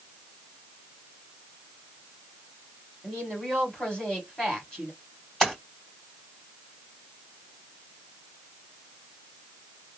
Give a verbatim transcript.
I mean, the real prosaic facts, you know.